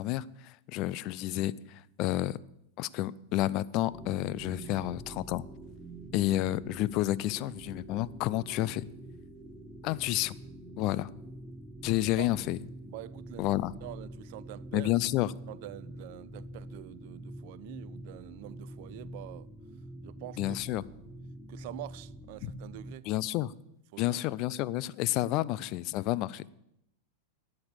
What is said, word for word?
mère, je, je lui disais, euh, parce que là maintenant, euh, je vais faire euh, trente ans. Et euh, je lui pose la question, je lui dis, mais maman, comment tu as fait? Intuition, voilà. J'ai, j'ai rien fait, Bah écoute, voilà. l'intuition, l'intuition d'un Mais père, bien sûr, l'intuition d'un d'un- d'un père de, de, de famille ou d'un homme de foyer, bah je pense que, bien sûr, que ça marche à un certain degré. bien sûr, Faut bien bien sûr, bien sûr, bien sûr. Et ça va marcher, ça va marcher.